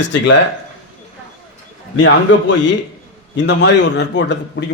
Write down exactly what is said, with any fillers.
டிஸ்ட்ரிக்ட்ல நீ அங்க போய் இந்த மாதிரி ஒரு நட்பு வட்டத்தை பிடிக்க